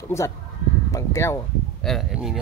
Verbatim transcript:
cũng giật bằng keo. À, em nhìn